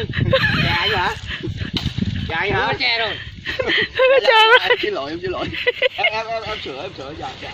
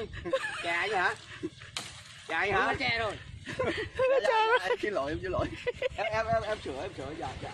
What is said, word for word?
Dài hả? Dài hả? Có tre rồi. Có tre rồi. Xin lỗi em xin lỗi. Em em em em sửa em sửa dài.